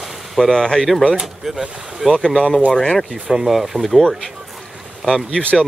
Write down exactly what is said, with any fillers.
But uh, how you doing, brother? Good, man. Good. Welcome to On the Water Anarchy from uh, from the Gorge. Um, you've sailed